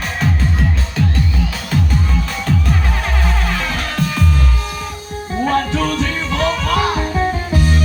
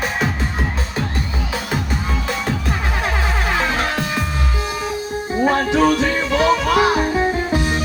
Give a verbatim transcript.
One, two, three, four, five.